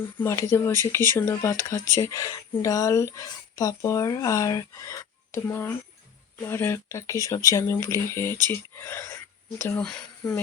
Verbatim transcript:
মাটিতে বসে কি সুন্দর ভাত খাচ্ছে, ডাল পাঁপড় আর তোমার আর একটা কি সবজি আমি ভুলে গিয়েছি। তো